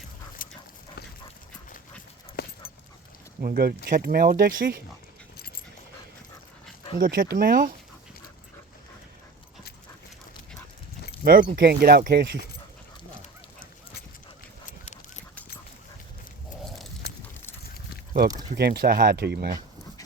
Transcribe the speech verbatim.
Wanna go check the mail, Dixie? Wanna go check the mail? Miracle can't get out, can she? Look, we came to say hi to you, man.